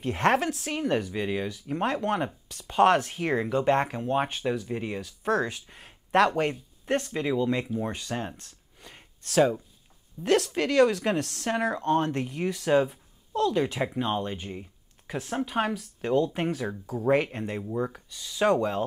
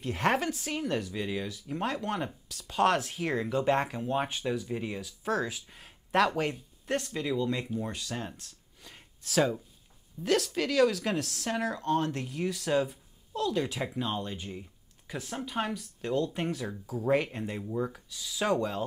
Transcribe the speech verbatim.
If you haven't seen those videos, you might want to pause here and go back and watch those videos first. That way, this video will make more sense. So, this video is going to center on the use of older technology, because sometimes the old things are great and they work so well.